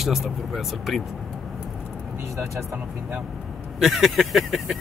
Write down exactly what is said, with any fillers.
Și de asta vorbeaia, să-l prind. Nici de aceasta nu prindeam.